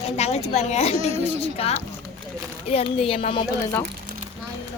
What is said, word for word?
என் தங்கச்சி பாருங்க டீ குடிச்சிட்டு இருக்கா. இது வந்து என் மாமா பொண்ணு தான்.